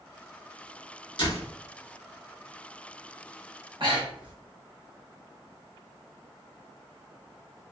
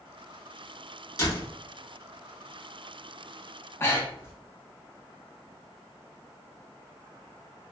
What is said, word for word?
(no speech)